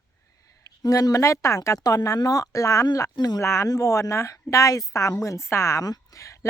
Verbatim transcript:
เงินมันได้ต่างกันตอนนั้นเนาะล้านละหนึ่งล้านวอนนะได้สามหมื่นสาม